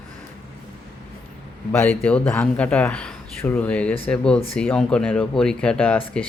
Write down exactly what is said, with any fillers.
বাড়িতেও ধান কাটা শুরু হয়ে গেছে। বলছি অঙ্কনেরও পরীক্ষাটা আজকে